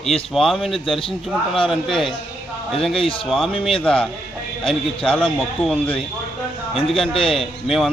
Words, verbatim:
ఈ స్వామిని దర్శించుకుంటున్నారంటే నిజంగా ఈ స్వామి మీద ఆయనకి చాలా మక్కువ ఉంది. ఎందుకంటే మేము